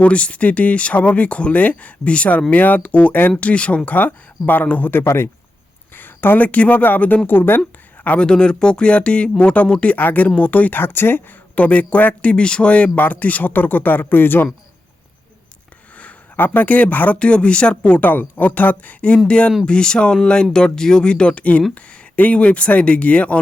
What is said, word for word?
পরিস্থিতি স্বাভাবিক হলে ভিসার মেয়াদ ও এন্ট্রি সংখ্যা বাড়ানো হতে পারে। তাহলে কিভাবে আবেদন করবেন? আবেদনের প্রক্রিয়াটি মোটামুটি আগের মতোই থাকছে, তবে কয়েকটি বিষয়ে বাড়তি সতর্কতার প্রয়োজন। আপনাকে ভারতীয় ভিসার পোর্টাল অর্থাৎ Indian visa online dot gov dot in এই ওয়েবসাইটে গিয়ে